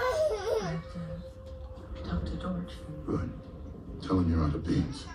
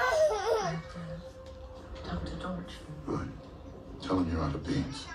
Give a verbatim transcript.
Doctor George. Good. Tell him you're out of beans.